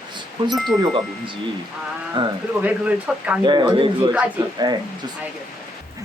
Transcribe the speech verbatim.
콘서토리오가 뭔지. 아 네. 그리고 왜 그걸 첫 강의 네, 넣는지까지. 네, 좋습니다. 알겠어요.